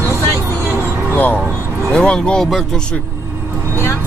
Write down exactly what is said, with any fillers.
No sightseeing? No. They want to go back to ship. Yeah.